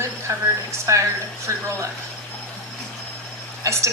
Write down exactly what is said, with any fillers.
Covered expired fruit roll-up. I stick